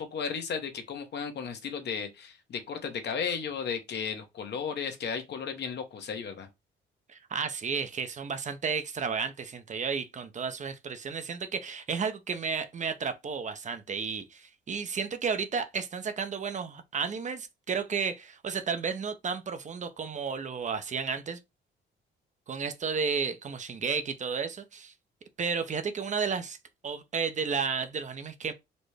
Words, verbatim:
poco de risa de que cómo juegan con los estilos de, de cortes de cabello, de que los colores, que hay colores bien locos ahí, ¿verdad? Ah, sí, es que son bastante extravagantes, siento yo, y con todas sus expresiones, siento que es algo que me, me atrapó bastante y, y siento que ahorita están sacando buenos animes, creo que, o sea, tal vez no tan profundos como lo hacían antes, con esto de como Shingeki y todo eso, pero fíjate que una de las, o- eh, de la, de los animes que